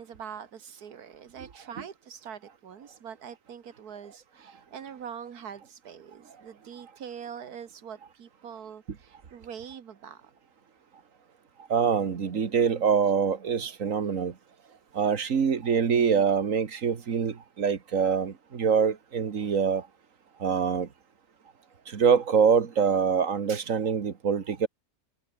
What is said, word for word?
It's about the series. I tried to start it once, but I think it was in the wrong headspace. The detail is what people rave about. Ah, the detail uh, is phenomenal. Uh, she really uh, makes you feel like um you're in the uh, uh, Tudor court, uh, understanding the political.